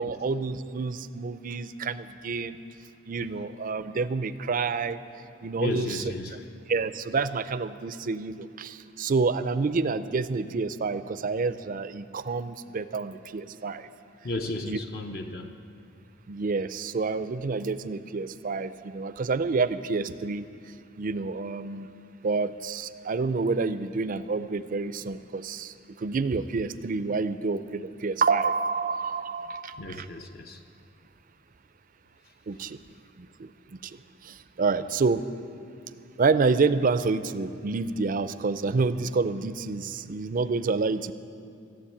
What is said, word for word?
or all those those movies kind of game, you know, um, Devil May Cry, you know, all Yes, yes, those. yes. Yeah, so that's my kind of this thing, you know. So, and I'm looking at getting a P S five because I heard that it comes better on the P S five. Yes, yes, You, it's gone better. yes, so I was looking at getting a P S five, you know, because I know you have a P S three, you know, um, but I don't know whether you'll be doing an upgrade very soon because you could give me your P S three while you do upgrade on P S five. Yes, yes, yes. Okay, okay, okay. All right. So right now, is there any plans for you to leave the house? Because I know this Call of Duty is, is not going to allow you to